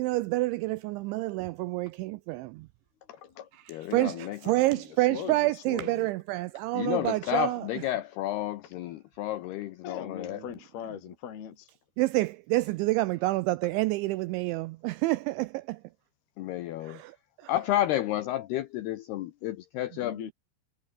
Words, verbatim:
You know, it's better to get it from the motherland, from where it came from. Yeah, French French French fries taste better in France. I don't you know, know about y'all. They got frogs and frog legs and all of that. French fries in France. Yes, they yes they do. They got McDonald's out there, and they eat it with mayo. Mayo. I tried that once. I dipped it in some. It was ketchup.